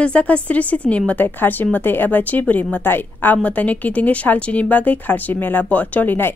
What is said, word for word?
Zaka Srisitini Matai Karji Matai Abachi Buri Matai, A Matanya Kiting Shalchini Bagai Karji Mela Bo Cholinai,